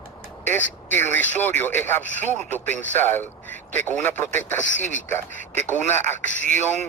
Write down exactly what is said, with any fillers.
Es irrisorio, es absurdo pensar que con una protesta cívica, que con una acción